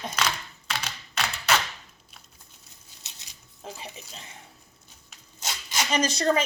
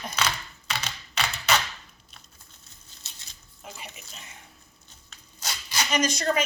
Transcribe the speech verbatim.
Okay. And the sugar might